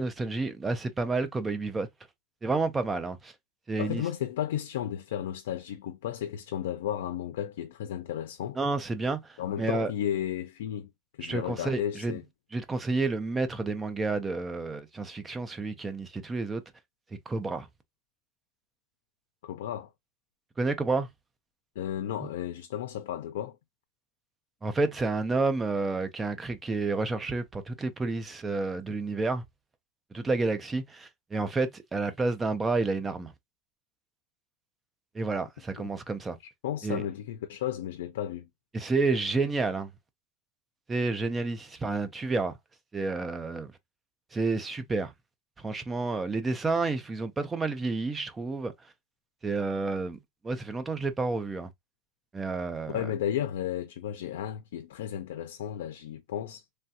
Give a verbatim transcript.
Nostalgie, ah, c'est pas mal Cowboy Bebop. C'est vraiment pas mal, hein. C'est En une fait, moi, his- c'est pas question de faire nostalgique ou pas, c'est question d'avoir un manga qui est très intéressant, Non, c'est bien, et en même mais temps euh, qui est fini, que je je te vais conseille, regarder, je vais, c'est... je vais te conseiller le maître des mangas de euh, science-fiction, celui qui a initié tous les autres, c'est Cobra. Cobra. Tu connais Cobra? Euh, non, euh, justement, ça parle de quoi? En fait, c'est un homme euh, qui, a un cri- qui est recherché par toutes les polices euh, de l'univers, de toute la galaxie, et en fait, à la place d'un bras, il a une arme. Et voilà, ça commence comme ça. Je pense que ça Et, me dit quelque chose, mais je l'ai pas vu. et c'est génial, hein. C'est génialiste. Enfin, tu verras. C'est euh, c'est super. Franchement, euh, les dessins, ils, ils ont pas trop mal vieilli, je trouve. C'est euh, moi, ça fait longtemps que je l'ai pas revu, hein. Mais Ouais, euh, mais d'ailleurs, euh, tu vois, j'ai un qui est très intéressant, là, j'y pense.